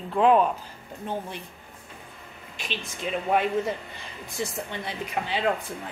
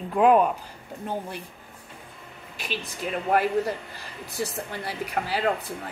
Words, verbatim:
grow up, but normally kids get away with it. It's just that when they become adults and they